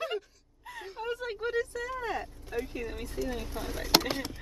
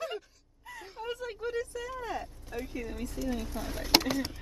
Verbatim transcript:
I was like, what is that? Okay, let me see. Let me call it back there.